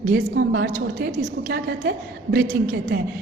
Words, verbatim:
Gas को हम बाहर छोड़ते हैं तो इसको क्या कहते हैं, ब्रीथिंग कहते हैं।